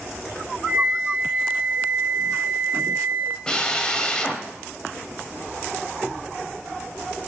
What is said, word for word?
(no speech)